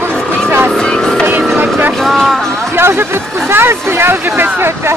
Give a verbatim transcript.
Я уже предвкушаю, что я уже хочу опять.